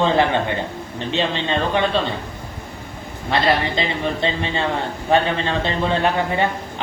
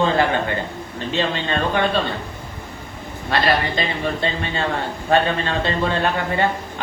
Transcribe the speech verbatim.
લાકડા ફર્યા અને બે મહિના રોકાણ હતો ને ભાદરા ત્રણ ત્રણ મહિનામાં ભાદરા મહિનામાં ત્રણ બોલે લાકડા ફર્યા